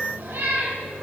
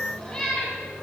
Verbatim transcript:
(no speech)